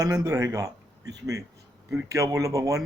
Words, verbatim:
आनंद रहेगा इसमें। फिर क्या बोला भगवान